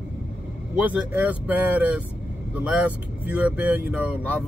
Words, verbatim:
Was it as bad as the last few have been? You know, a lot of